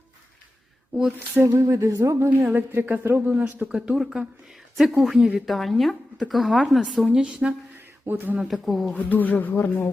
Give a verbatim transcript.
От, все, виводи зроблені, електрика зроблена, штукатурка. Це кухня-вітальня, така гарна, сонячна. От вона такого дуже гарного